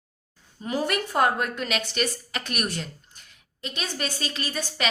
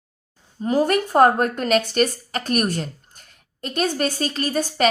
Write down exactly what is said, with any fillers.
Moving forward to next is occlusion. It is basically the span